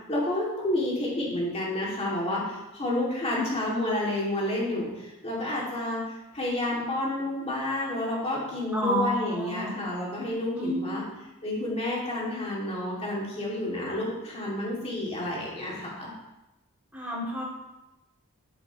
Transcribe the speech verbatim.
แล้วก็ก็มีเทคนิคเหมือนกันนะคะแบบว่าพอลูกทานช้ามัวละเลงมัวเล่นอยู่เราก็อาจจะพยายามป้อนลูกบ้างแล้วเราก็กินอ๋ด้วยอย่างเงี้ยอค่ะเราก็ให้ลูกอืมเห็นว่าเฮ้ยคุณแม่กำลังทานเนาะกำลังเคี้ยวอยู่นะลูกทานบ้างสิอะไรอย่างเงี้ยค่ะอ่าพอ